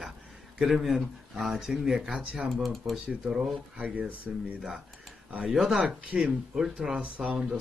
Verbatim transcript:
그러면 아, 정리에 같이 한번 보시도록 하겠습니다. 아, 요다킴 울트라사운드